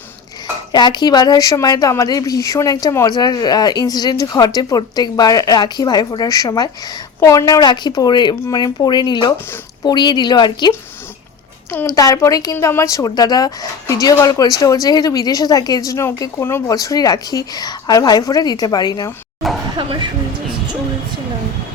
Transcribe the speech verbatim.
রাখি বাঁধার সময় তো আমাদের ভীষণ একটা মজার ইনসিডেন্ট ঘটে প্রত্যেকবার রাখি ভাইফোঁটার সময়। পর্ণাও রাখি পরে মানে পরে নিল, পরিয়ে দিল আর কি। তারপরে কিন্তু আমার ছোট দাদা ভিডিও কল করেছিল, ও যেহেতু বিদেশে থাকে এর জন্য ওকে কোনো বছরই রাখি আর ভাইফোঁটা দিতে পারি না। আমার শরীরে চলেছে না।